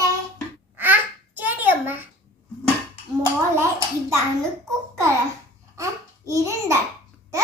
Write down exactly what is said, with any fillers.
മോളെ ഇതാണ് കുക്കർ. ഇരുണ്ട